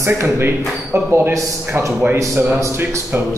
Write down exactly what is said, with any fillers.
Secondly, a bodice cut away so as to expose